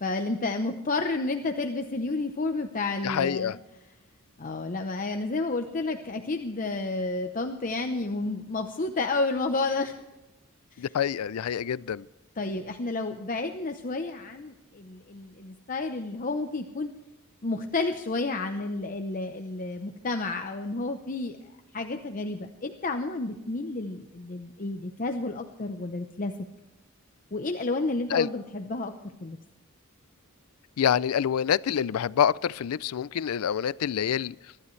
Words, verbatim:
فال أنت مضطر إن أنت تلبس الuniform بتاع دي ال حقيقة. آه، لأ ما أنا زي ما قُلت لك أكيد طنط يعني م مبسوطة أوي بالموضوع ده. دي حقيقة، دي حقيقة جدًا. طيب إحنا لو بعدنا شوية عن ال ال الstyle اللي هو ممكن يكون مختلف شوية عن ال ال المجتمع، أو إن هو فيه حاجات غريبة، أنت عمومًا بتميل لل للإيه، للcasual أكتر والّا للclassic؟ وإيه الألوان اللي أنت برضه بتحبها أكتر في اللبس؟ يعني الألوانات اللي اللي باحبها أكتر في اللبس ممكن الألوانات اللي هي ال